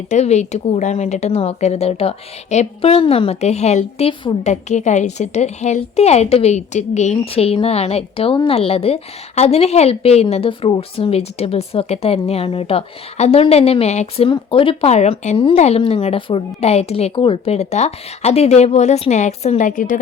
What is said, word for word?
Wait കൂടാൻ വേണ്ടിയിട്ട് നോക്കരുത് കേട്ടോ. എപ്പോഴും നമുക്ക് ഹെൽത്തി ഫുഡൊക്കെ കഴിച്ചിട്ട് ഹെൽത്തി ആയിട്ട് വെയിറ്റ് ഗെയിൻ ചെയ്യുന്നതാണ് ഏറ്റവും നല്ലത്. അതിന് ഹെൽപ്പ് ചെയ്യുന്നത് ഫ്രൂട്ട്സും വെജിറ്റബിൾസും ഒക്കെ തന്നെയാണ് കേട്ടോ. അതുകൊണ്ട് തന്നെ മാക്സിമം ഒരു പഴം എന്തായാലും നിങ്ങളുടെ ഫുഡ് ഡയറ്റിലേക്ക് ഉൾപ്പെടുത്തുക. അത് ഇതേപോലെ സ്നാക്സ് ഉണ്ടാക്കിയിട്ട്